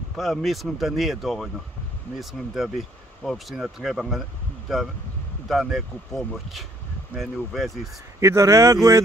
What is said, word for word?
Pa mislim da nije dovoljno. Mislim da bi opština trebala da da neku pomoć meni u vezi s... I da reaguje